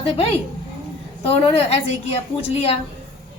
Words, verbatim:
पाई तो उन्होंने ऐसे ही किया, पूछ लिया